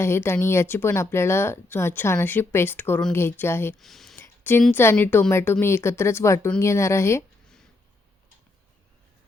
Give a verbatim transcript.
आहेत आणि याची पण आपल्याला छान अशी पेस्ट करून घ्यायची आहे। चिंच आणि टोमॅटो मी एकत्रच वाटून घेणार आहे।